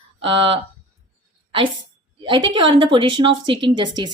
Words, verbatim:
uh, I, I think you are in the position of seeking justice.